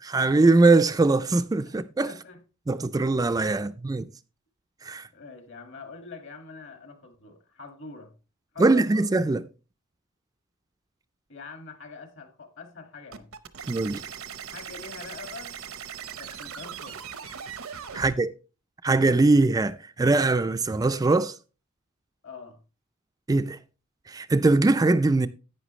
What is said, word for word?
حبيبي ماشي خلاص. انت بتطرل عليا يعني ماشي. ماشي يا عم، هقول لك يا عم، انا انا فزوره حزوره قول لي حاجة حزوره. سهلة. يا عم حاجه اسهل، خ- اسهل حاجه يا عم. قول لي. حاجه ليها رقبه بس مفيهاش راس. حاجة حاجة ليها رقبة بس ملهاش راس. اه. ايه ده؟ انت بتجيب الحاجات دي منين؟